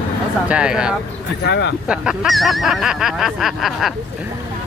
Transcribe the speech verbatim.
ใช่ครับใช่ป่ะสามชุดสามร้อยสามร้อยสี่ร้อย